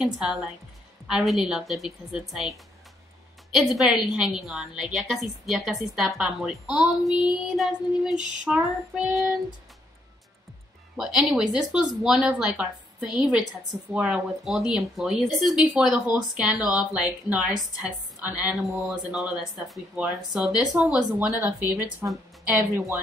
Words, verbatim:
you can tell, like, I really loved it because it's like, it's barely hanging on. Like, ya casi, ya casi está pa morir. Oh, mira, it's not even sharpened. But anyways, this was one of like our favorites at Sephora with all the employees. This is before the whole scandal of like NARS tests on animals and all of that stuff before. So this one was one of the favorites from everyone.